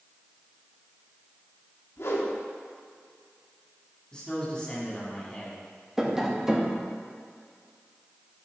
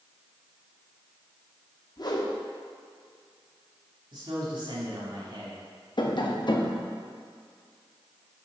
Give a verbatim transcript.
The snow descended on my head.